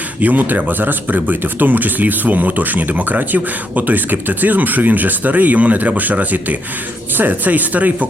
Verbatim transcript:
Йому треба зараз прибити, в тому числі і в своєму оточенні демократів, отой скептицизм, що він же старий, йому не треба ще раз іти. Це, цей старий